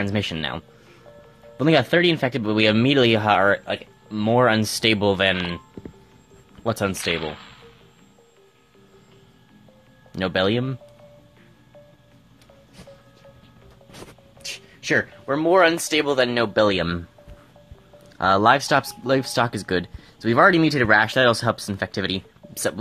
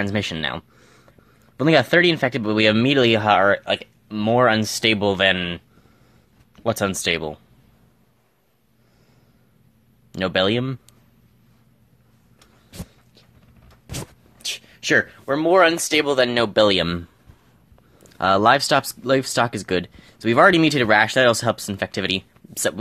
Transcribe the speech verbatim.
transmission now. We only got thirty infected, but we immediately are, like, more unstable than... What's unstable? Nobelium? Sure, we're more unstable than Nobelium. Uh, livestock, livestock is good. So we've already mutated Rash, that also helps infectivity. So